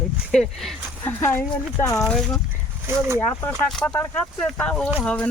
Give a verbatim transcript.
আমি বলি তা হবে, ও এত শাক পাতার খাচ্ছে তা ওর হবে না।